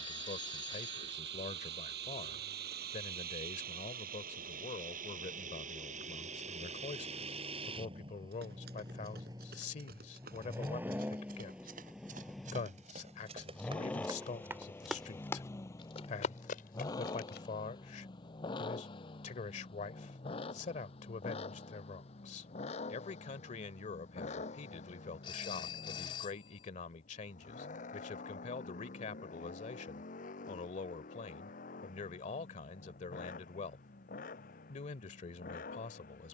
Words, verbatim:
of books and papers is larger by far than in the days when all the books of the world were written by the old monks in their cloisters. The poor people rose by thousands to seize whatever weapons they could get, guns, axes, even stones in the street, and, led by Defarge and his Tiggerish wife, set out to avenge their wrongs. Every country in Europe has repeatedly felt the shock of these great economic changes, which have compelled the recapitalization on a lower plane of nearly all kinds of their landed wealth. New industries are made possible as